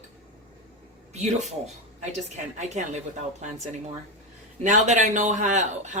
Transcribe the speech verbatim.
Beautiful. I just can't, I can't live without plants anymore. Now that I know how, how